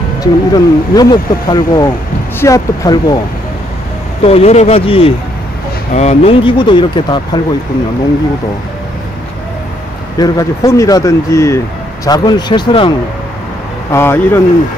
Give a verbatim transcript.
지금 이런 묘목도 팔고 씨앗도 팔고 또 여러가지 어, 농기구도 이렇게 다 팔고 있군요. 농기구도 여러가지 홈이라든지 작은 쇠스랑 아, 이런